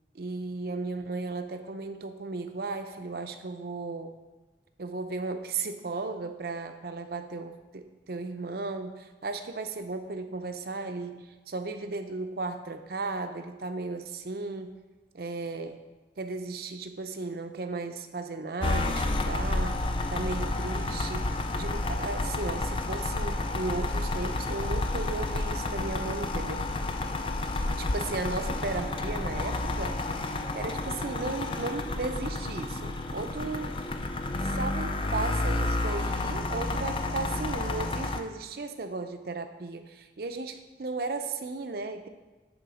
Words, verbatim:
E a minha mãe, ela até comentou comigo, ai, filho, eu acho que eu vou, eu vou ver uma psicóloga para para levar teu, te- teu irmão. Acho que vai ser bom para ele conversar. Ele só vive dentro do quarto trancado, ele tá meio assim, é, quer desistir, tipo assim, não quer mais fazer nada, estudar, tá meio triste. Digo, assim, ó, se fosse em outros tempos, eu nunca ia ouvir isso da minha mãe, entendeu? Tipo assim, a nossa terapia na época era tipo assim, não, não desiste isso. Ou tu, sabe, passa isso daí, ou tu vai ficar assim, não existe, não existia esse negócio de terapia. E a gente não era assim, né?